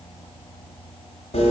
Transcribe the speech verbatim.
(no speech)